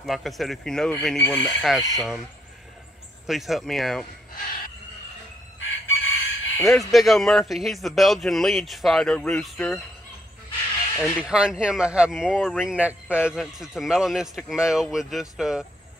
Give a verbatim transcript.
Like I said, if you know of anyone that has some, please help me out. And there's Big O Murphy. He's the Belgian Liege fighter rooster. And behind him I have more ringneck pheasants. It's a melanistic male with just a